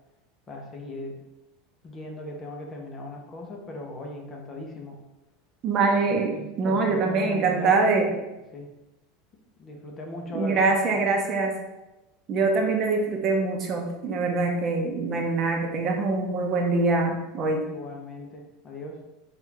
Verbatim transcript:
para seguir yendo, que tengo que terminar unas cosas, pero oye, encantadísimo. Vale, no, yo también, encantada de... Sí, disfruté mucho. Gracias, gracias. Yo también lo disfruté mucho, la verdad que, bueno, nada, que tengas un muy buen día hoy.